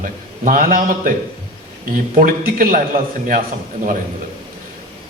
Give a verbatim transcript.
നാലാമത്തെ ഈ പൊളിറ്റിക്കലായിട്ടുള്ള സന്യാസം എന്ന് പറയുന്നത്